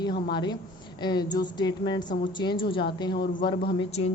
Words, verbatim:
हमारे जो स्टेटमेंट्स हैं वो चेंज हो जाते हैं और वर्ब हमें चेंज